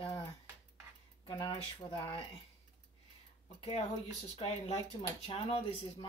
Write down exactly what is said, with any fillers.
uh, ganache for that. Okay, I hope you subscribe and like to my channel. This is my